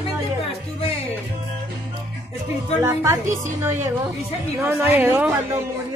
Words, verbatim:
No pero estuve espiritualmente. La Pati sí no llegó. No, no llegó. Cuando murió.